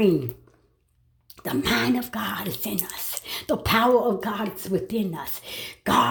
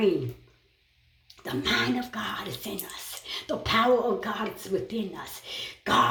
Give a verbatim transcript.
The mind of God is in us. The power of God is within us. God